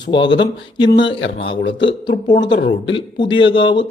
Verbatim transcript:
സ്വാഗതം. ഇന്ന് എറണാകുളത്ത് തൃപ്പൂണിത്തുറ റൂട്ടിൽ പുതിയകാവ്